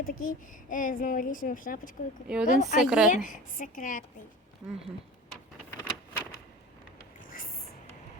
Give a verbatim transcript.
Такий е, з новорічною шапочкою. І один секретний. А є секретний. Угу.